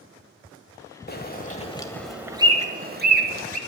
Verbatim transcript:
(no speech)